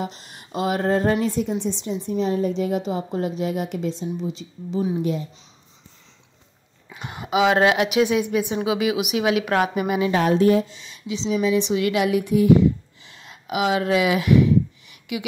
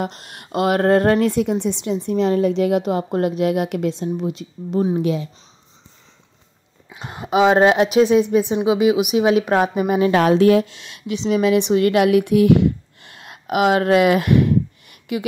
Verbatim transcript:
और रनी सी कंसिस्टेंसी में आने लग जाएगा तो आपको लग जाएगा कि बेसन भुज भुन गया है। और अच्छे से इस बेसन को भी उसी वाली परात में मैंने डाल दिया है जिसमें मैंने सूजी डाली थी। और क्योंकि